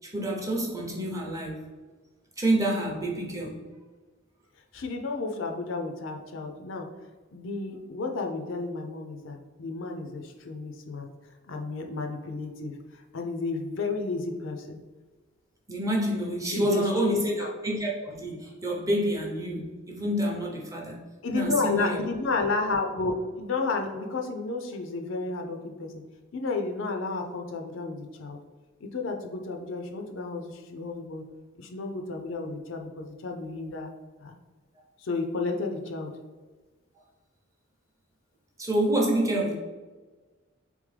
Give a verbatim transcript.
She would have just continued her life, throwing down her baby girl. She did not move to Abuja with her child. Now, the what I will telling my mom is that the man is extremely smart and ma- manipulative and is a very lazy person. Imagine, though, she was on her own. He said, I'll take care of the, your baby and you, even though I'm not the father. He did Now, not see allow he did where. not allow her go. He don't allow, because he knows she is a very hardworking person. You know, he did not allow her come to Abuja with the child. He told her to go to Abuja. If she want to go and hustle, she should hustle, but he should not go to Abuja with the child because the child will hinder her. So he collected the child. So who was taking care of it?